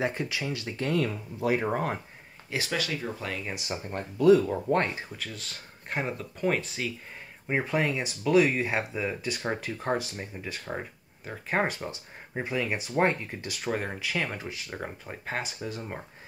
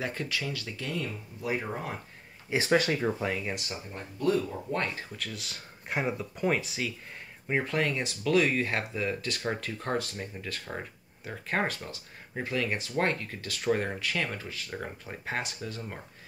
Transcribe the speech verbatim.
that could change the game later on, especially if you're playing against something like blue or white, which is kind of the point. See, when you're playing against blue, you have the discard two cards to make them discard their counterspells. When you're playing against white, you could destroy their enchantment, which they're going to play pacifism, or